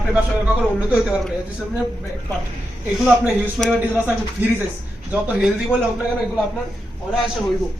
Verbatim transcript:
আপনি ব্যবসা করে কখনো উন্নত হতে পারবেন। এগুলো আপনার হিউজ পরিমাণ ডিজাইন আছে, ফ্রি সাইজ, যত হেলদি বলে হোক না কেন এগুলো আপনার অনায়াসে হইব।